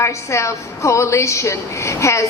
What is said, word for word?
Our Self Coalition has